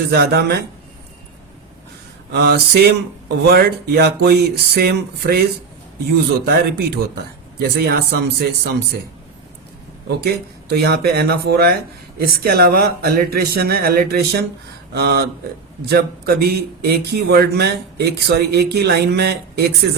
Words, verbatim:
ज्यादा में same word या कोई सेम फ्रेज यूज होता है, रिपीट होता है, जैसे यहां सम से सम से। ओके, तो यहाँ पे एनफ हो रहा है। इसके अलावा अलिट्रेशन है। अलिट्रेशन जब कभी एक ही वर्ड में एक सॉरी एक ही लाइन में एक से